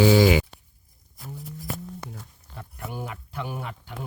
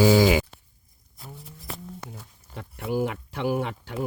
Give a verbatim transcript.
งัดทั้งงัดทั้งงัดทั้ง